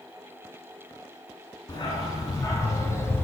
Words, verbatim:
(no speech)